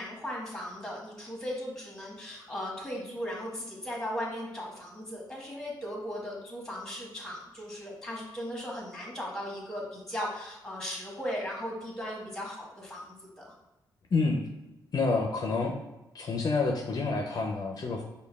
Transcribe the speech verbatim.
换房的，你除非就只能呃退租，然后自己再到外面找房子。但是因为德国的租房市场就是它是真的是很难找到一个比较呃实惠，然后地段又比较好的房子的。嗯，那可能从现在的处境来看呢，这个